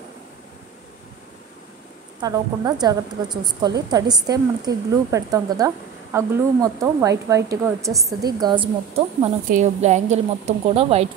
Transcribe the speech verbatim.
తడవకుండా జాగ్రత్తగా చూసుకోవాలి. తడిస్తే మనకి గ్లూ పెడతాం కదా, ఆ గ్లూ మొత్తం వైట్ వైట్గా వచ్చేస్తుంది. గాజు మొత్తం మనకి బ్యాంగిల్ మొత్తం కూడా వైట్